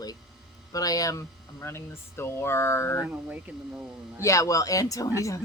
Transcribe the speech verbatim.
But I am, I'm running the store. Well, I'm awake in the middle of the night. Yeah, well, Antonio